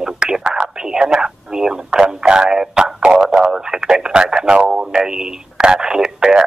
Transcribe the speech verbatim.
រូបភាពអាហារភាគណាវាមិនត្រឹមតែប៉ះពាល់ដល់សេចក្តីថ្លៃថ្នូរនៃការស្លៀកពាក់